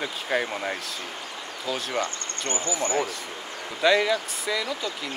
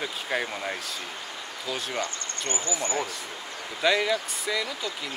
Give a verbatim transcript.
機会もないし、当時は情報もないし、大学生の時に